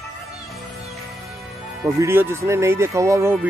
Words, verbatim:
तो वीडियो जिसने नहीं देखा हुआ वो